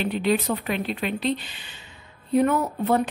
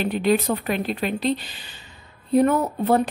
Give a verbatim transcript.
candidates of twenty twenty. You know, one